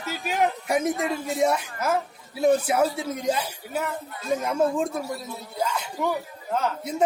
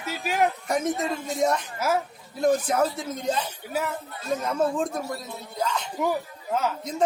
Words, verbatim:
தண்ணி தேடுங்கிறியா இல்ல ஒரு சாவு திருங்கிறியா என்ன இல்ல எங்க அம்மா ஊர் திரும்ப போயிட்டு இந்த